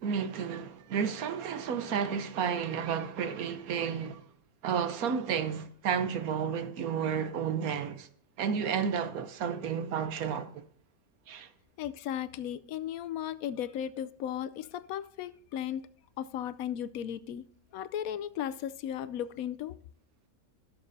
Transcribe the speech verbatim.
Me too. There's something so satisfying about creating uh, something tangible with your own hands, and you end up with something functional. Exactly. A new mug, a decorative ball is a perfect blend of art and utility. Are there any classes you have looked into?